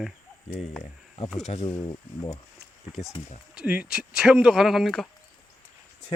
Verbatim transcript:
예예. 예. 앞으로 자주 뭐 뵙겠습니다. 이 체험도 가능합니까?